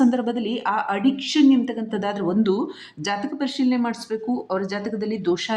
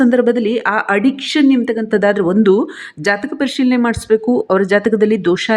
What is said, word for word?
ಸಂದರ್ಭದಲ್ಲಿ ಆ ಅಡಿಕ್ಷನ್ ಎಂಬತಕ್ಕಂಥದ್ದಾದ್ರೆ ಒಂದು ಜಾತಕ ಪರಿಶೀಲನೆ ಮಾಡಿಸ್ಬೇಕು. ಅವರ ಜಾತಕದಲ್ಲಿ ದೋಷ